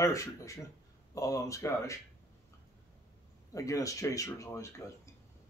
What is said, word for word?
Irish tradition, although I'm Scottish. A Guinness chaser is always good.